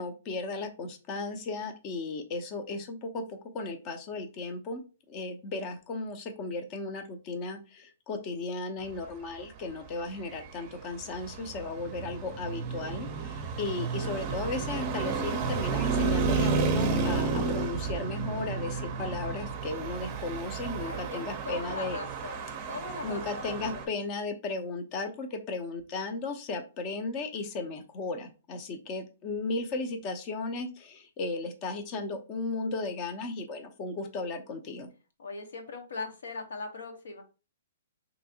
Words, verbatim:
no pierda la constancia y eso, eso poco a poco con el paso del tiempo, eh, verás cómo se convierte en una rutina cotidiana y normal que no te va a generar tanto cansancio, se va a volver algo habitual y, y sobre todo a veces hasta los hijos terminan enseñándole a uno a, a pronunciar mejor, a decir palabras que uno desconoce y nunca tengas pena de, nunca tengas pena de preguntar porque preguntando se aprende y se mejora. Así que mil felicitaciones, eh, le estás echando un mundo de ganas y bueno, fue un gusto hablar contigo. Oye, siempre un placer. Hasta la próxima.